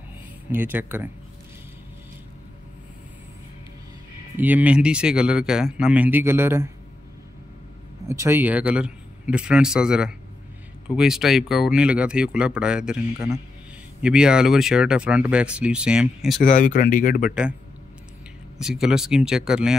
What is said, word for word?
ये चेक करें, ये मेहंदी से कलर का है ना, मेहंदी कलर है, अच्छा ही है कलर, डिफरेंट सा ज़रा, क्योंकि इस टाइप का और नहीं लगा था, ये खुला पड़ा है इधर इनका ना। ये भी ऑल ओवर शर्ट है, फ्रंट बैक स्लीव सेम, इसके साथ भी करंडी का दुपट्टा है। इसकी कलर स्कीम चेक कर लें।